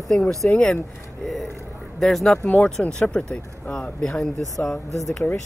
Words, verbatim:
thing we're seeing, and uh, there's not more to interpret uh, behind this uh, this declaration.